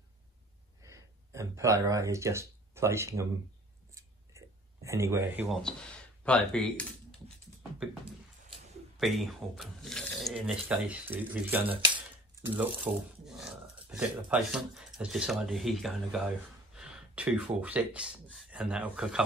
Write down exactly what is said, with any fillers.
And playwright is just placing them anywhere he wants. Probably be, be or in this case, who's going to look for a particular placement, has decided he's going to go two, four, six, and that'll cover